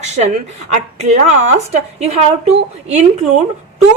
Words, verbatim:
At last, you have to include two